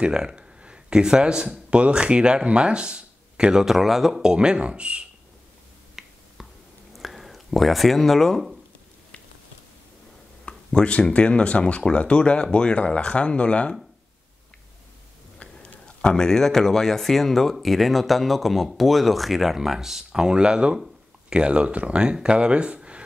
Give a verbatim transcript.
tirar. Quizás puedo girar más que el otro lado o menos. Voy haciéndolo, voy sintiendo esa musculatura, voy relajándola. A medida que lo vaya haciendo, iré notando cómo puedo girar más a un lado que al otro, ¿eh? Cada vez